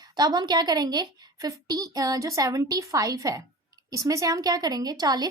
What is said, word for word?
तो अब हम क्या करेंगे, फिफ्टी जो सेवेंटी फाइव है इसमें से हम क्या करेंगे चालीस